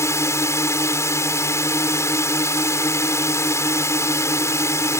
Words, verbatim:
(no speech)